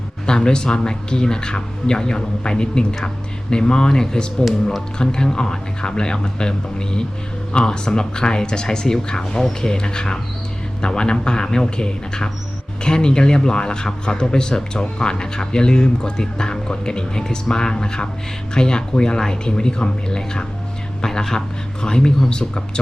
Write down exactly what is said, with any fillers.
ตามด้วยซอสแม็กกี้นะครับหยอดๆลงไปนิดนึงครับในหม้อเนี่ยคือปรุงรสค่อนข้างอ่อนนะครับเลยเอามาเติมตรงนี้อ๋อสำหรับใครจะใช้ซีอิ๊วขาวก็โอเคนะครับแต่ว่าน้ำปลาไม่โอเคนะครับแค่นี้ก็เรียบร้อยแล้วครับขอตัวไปเสิร์ฟโจ๊กก่อนนะครับอย่าลืมกดติดตามกดกระดิ่งให้คริสบ้างนะครับใครอยากคุยอะไรทิ้งไว้ที่คอมเมนต์เลยครับไปแล้วครับขอให้มีความสุขกับ